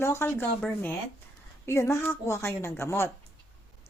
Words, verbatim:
local government, yun, makakuha kayo ng gamot.